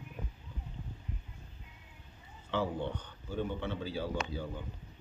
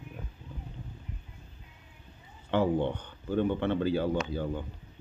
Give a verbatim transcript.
Allah, peureum bapana bari ya Allah, ya Allah.